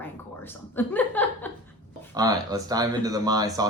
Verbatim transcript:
Rancor or something. All right, let's dive into the My Sauce